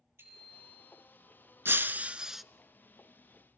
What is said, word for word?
(no speech)